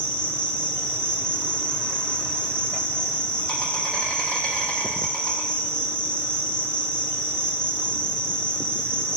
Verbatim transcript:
(no speech)